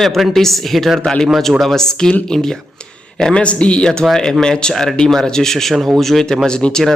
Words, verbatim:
Apprentice હેઠળ તાલીમમાં જોડાવા skill India M S D અથવા એમ એચ આર ડીમાં રજિસ્ટ્રેશન હોવું જોઈએ. તેમજ નીચેના